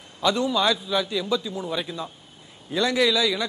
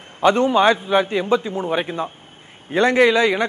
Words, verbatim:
அதுவும் ஆயிரத்தி தொள்ளாயிரத்தி எண்பத்தி மூணு வரைக்கும் தான். இலங்கையில் இன